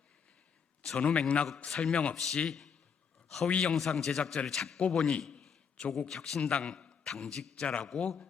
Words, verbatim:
전후 맥락 설명 없이 허위 영상 제작자를 잡고 보니 조국 혁신당 당직자라고